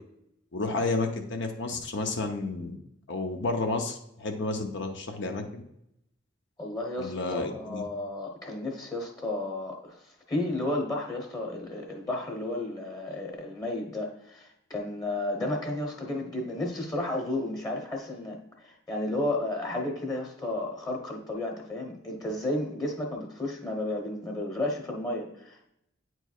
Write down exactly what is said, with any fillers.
وروح اي اماكن تانية في مصر مثلا او بره مصر، تحب مثلا ترشح لي اماكن والله يا ولا إيه الدنيا؟ اسطى كان نفسي يا اسطى في اللي هو البحر يا اسطى ال- ال- البحر اللي هو ال- الميت ده. كان ده مكان يا اسطى جامد جدا، نفسي الصراحه ازوره. مش عارف، حاسس ان يعني اللي هو حاجه كده يا اسطى خارقه للطبيعه. انت فاهم انت ازاي جسمك ما بتفوش ما ما ما بيغرقش في الميه؟